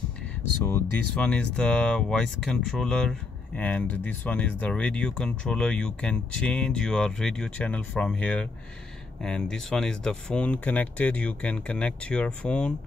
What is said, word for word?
So this one is the voice controller and this one is the radio controller. You can change your radio channel from here. And this one is the phone connected. You can connect your phone